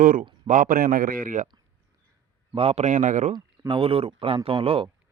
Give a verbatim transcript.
Navaluru Bapanaiah Nagar area Bapanaiah Nagar Navaluru ప్రాంతంలో